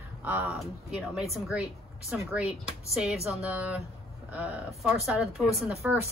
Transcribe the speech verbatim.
Um, you know, made some great some great saves on the uh, far side of the post in the first